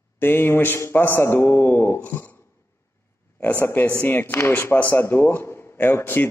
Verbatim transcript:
tem um espaçador. Essa pecinha aqui, o espaçador, é o que